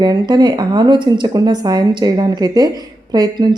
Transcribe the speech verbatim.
వెంటనే ఆలోచించకుండా సాయం చేయడానికైతే ప్రయత్నం